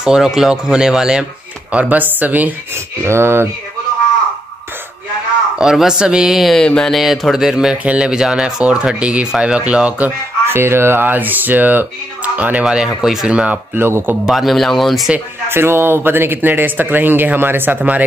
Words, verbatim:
Four ओ clock होने वाले हैं और बस अभी और बस अभी मैंने थोड़ी देर में खेलने भी जाना है फोर थर्टी की फाइव ओ क्लॉक। फिर आज आने वाले हैं कोई, फिर मैं आप लोगों को बाद में मिलाऊंगा उनसे। फिर वो पता नहीं कितने डेज तक रहेंगे हमारे साथ, हमारे